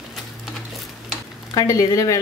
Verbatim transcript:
കണ്ടില്ലേ ഇതിലെ